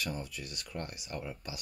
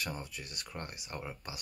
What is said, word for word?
of Jesus Christ, our Pastor.